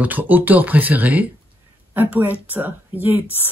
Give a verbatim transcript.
Votre auteur préféré? Un poète, Yeats.